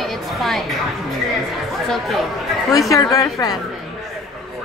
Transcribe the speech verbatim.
It's fine. It's okay. Who's your girlfriend?